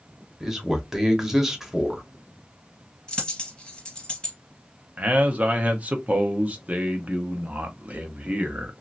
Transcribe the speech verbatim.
is what they exist for. As I had supposed, they do not live here.